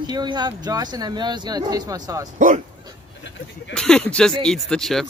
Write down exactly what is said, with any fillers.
Here we have Josh and Emil is gonna taste my sauce. Just eats the chips.